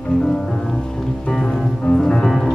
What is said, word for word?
(no speech)